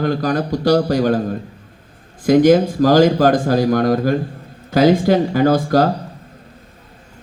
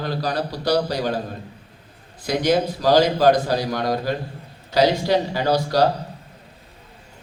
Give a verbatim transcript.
அவர்களுக்கான புத்தகப்பை வழங்கல். Send James மகளிர் பாடசாலை மாணவர்கள் கலிஸ்டன் அனோஸ்கா,